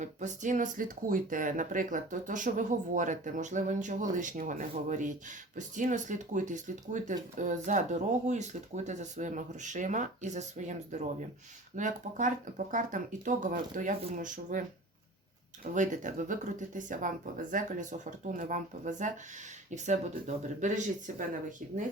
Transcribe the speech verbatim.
Постійно слідкуйте, наприклад, то, то, що ви говорите, можливо, нічого лишнього не говоріть. Постійно слідкуйте, і слідкуйте за дорогою, і слідкуйте за своїми грошима і за своїм здоров'ям. Ну, як по, карт, по картам ітогово, то я думаю, що ви вийдете, ви викрутитеся, вам повезе, колесо фортуни вам повезе, і все буде добре. Бережіть себе на вихідних.